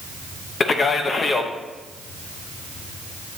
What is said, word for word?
Hit the guy in the field.